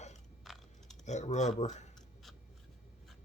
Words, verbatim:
that rubber.